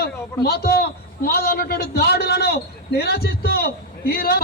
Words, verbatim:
మాతో మాతో ఉన్నటువంటి దాడులను నిరసిస్తూ ఈ రోజు